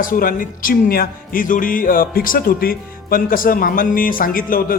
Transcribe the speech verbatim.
बकासूर आणि चिमण्या ही जोडी फिक्सच होती, पण कसं मामांनी सांगितलं होतं